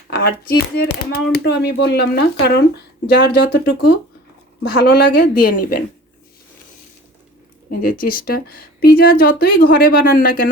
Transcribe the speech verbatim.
আর চিজের অ্যামাউন্টও আমি বললাম না, কারণ যার যতটুকু ভালো লাগে দিয়ে নেবেন। এই যে চিজটা, পিজা যতই ঘরে বানান না কেন